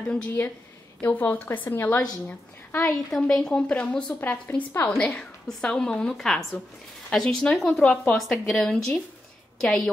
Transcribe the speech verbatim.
Um dia eu volto com essa minha lojinha. Aí ah, também compramos o prato principal, né? O salmão, no caso. A gente não encontrou a posta grande, que aí eu